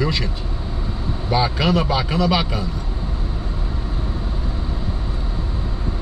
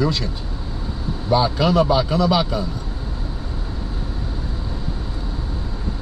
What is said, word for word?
Viu, gente? Bacana, bacana, bacana.